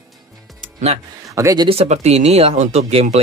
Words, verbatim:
Nah, oke, jadi seperti ini ya untuk gameplay